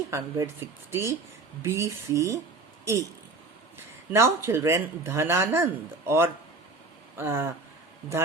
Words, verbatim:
one sixty B C E. Now children, Dhananand or uh,